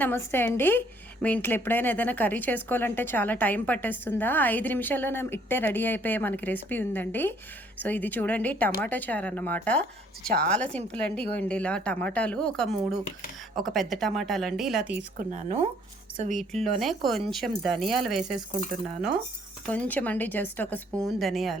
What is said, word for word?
నమస్తే అండి. మీ ఇంట్లో ఎప్పుడైనా ఏదైనా కర్రీ చేసుకోవాలంటే చాలా టైం పట్టేస్తుందా? ఐదు నిమిషాల్లోనే ఇట్టే రెడీ అయిపోయే మనకి రెసిపీ ఉందండి. సో ఇది చూడండి, టమాటా చారు అన్నమాట. చాలా సింపుల్ అండి. ఇగోండి, ఇలా టమాటాలు ఒక మూడు ఒక పెద్ద టమాటాలు అండి ఇలా తీసుకున్నాను. సో వీటిల్లోనే కొంచెం ధనియాలు వేసేసుకుంటున్నాను. కొంచెం అండి, జస్ట్ ఒక స్పూన్ ధనియాలు.